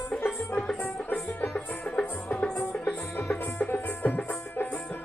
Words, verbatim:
(no speech)